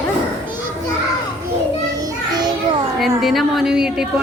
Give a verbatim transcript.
എന്തിനാ മോന് വീട്ടിൽ പോ